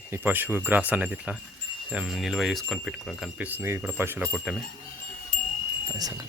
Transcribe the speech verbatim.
ఈ పశువు గ్రాస్ అనేది ఇట్లా నిల్వ వేసుకొని పెట్టుకోవడం కనిపిస్తుంది. ఇది కూడా పశువుల కొట్టమే.